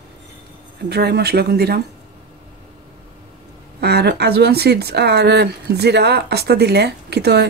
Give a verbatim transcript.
dry মশলা গুন দিলাম আর আজওয়ান seeds আর জিরা আস্তা দিলে কি তো